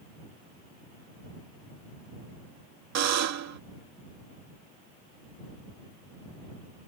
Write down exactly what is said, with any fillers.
(no speech)